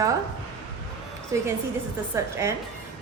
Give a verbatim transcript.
So you can see this is the search end.